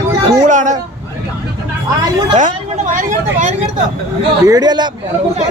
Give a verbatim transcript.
കൂളാണ്. Video അല്ല